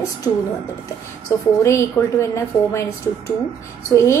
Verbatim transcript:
To എന്ന് വന്നെടുത്ത്. So four A equal to തന്നെ four minus two to. So A